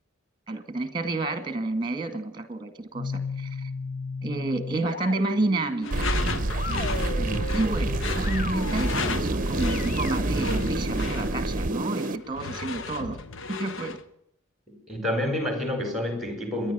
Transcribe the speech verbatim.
a los que tenés que arribar, pero en el medio te encontrás con cualquier cosa. Eh, es bastante más dinámico. Eh, y bueno, los documentales son como el tipo más de guerrilla, más de batalla, ¿no? El de todo haciendo todo. Y también me imagino que son este equipo